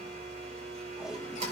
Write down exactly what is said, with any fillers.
(no speech)